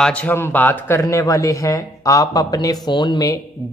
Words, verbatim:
आज हम बात करने वाले हैं आप अपने फ़ोन में